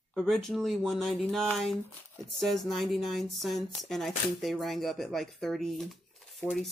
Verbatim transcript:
originally one ninety-nine. It says ninety-nine cents, and I think they rang up at like thirty, forty